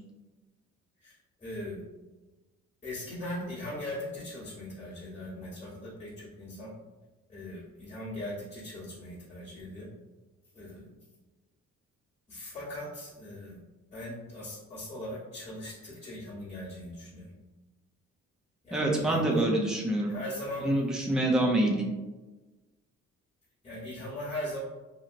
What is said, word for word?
Ee, eskiden ilham geldikçe çalışmayı tercih ederdim. Etrafta da pek çok insan e, ilham geldikçe çalışmayı tercih ediyor. Ee, fakat e, ben as- asıl olarak çalıştıkça ilhamın geleceğini düşünüyorum. Yani Evet, ben de ilhamı böyle düşünüyorum. her zaman Bunu düşünmeye daha meyilliyim. yani ilhamı her zaman